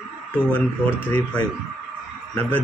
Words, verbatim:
to one four three five नब्बे